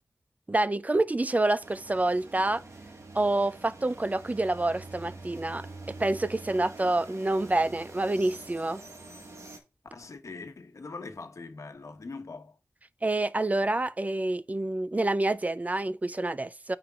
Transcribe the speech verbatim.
Dani, come ti dicevo la scorsa volta, ho fatto un colloquio di lavoro stamattina e penso che sia andato non bene, ma benissimo. Ah sì? E dove l'hai fatto di bello? Dimmi un po'. E allora, eh, in- nella mia azienda in cui sono adesso,